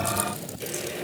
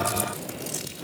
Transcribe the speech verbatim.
(no speech)